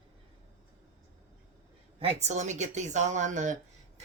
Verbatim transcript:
Alright, so let me get these all on the